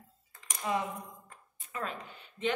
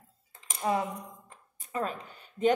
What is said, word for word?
Um, all right. The